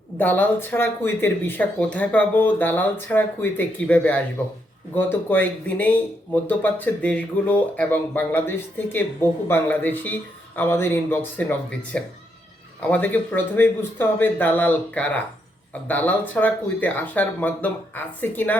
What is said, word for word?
দালাল ছাড়া কুয়েতের ভিসা কোথায় পাবো, দালাল ছাড়া কুয়েতে কিভাবে আসব? গত কয়েকদিনেই মধ্যপ্রাচ্যের দেশগুলো এবং বাংলাদেশ থেকে বহু বাংলাদেশি আমাদের ইনবক্সে নক দিচ্ছেন। আমাদেরকে প্রথমেই বুঝতে হবে দালাল কারা, আর দালাল ছাড়া কুয়েতে আসার মাধ্যম আছে কিনা